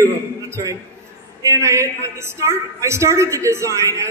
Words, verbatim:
That's right. And I, at the start, I started the design